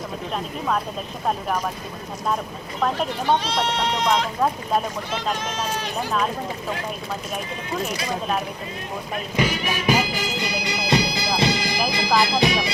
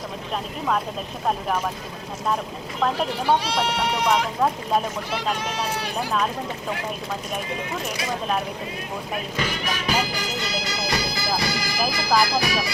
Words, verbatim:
సంవత్సరానికి మార్గదర్శకాలు రావాల్సి ఉందన్నారు. పంట రుణమాఫీ పథకంలో భాగంగా జిల్లాలో మొత్తం నలభై నాలుగు వేల నాలుగు వందల తొంభై ఐదు మంది రైతులకు రెండు వందల అరవై తొమ్మిది కోట్ల ఇరవై ఐదు లక్షల రెండు వేల రూపాయల రైతు ఖాతాలు